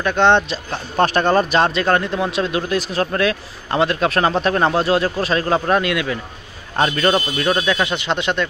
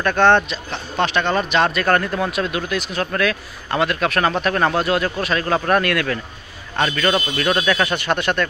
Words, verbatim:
টাকা পাঁচটা কালার, যার যে কালার নিতে মন চাবে দ্রুত স্ক্রিনশট মেরে আমাদের ক্যাপশন নাম্বার থাকবে, নাম্বার যোগাযোগ করে শাড়িগুলো আপনারা নিয়ে নেবেন। আর ভিডিওটা ভিডিওটা দেখার সাথে সাথে